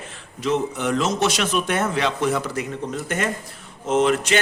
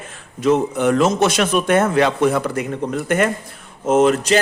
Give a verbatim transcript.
जो long questions होते हैं वे आपको यहाँ पर देखने को मिलते हैं। और